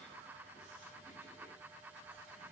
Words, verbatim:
(no speech)